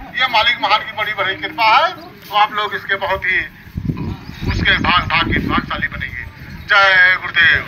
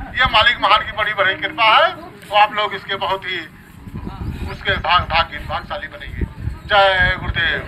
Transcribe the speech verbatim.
ये मालिक महान की बड़ी बड़ी कृपा है, तो आप लोग इसके बहुत ही उसके भाग भाग्य भागशाली बनेंगे। जय गुरुदेव।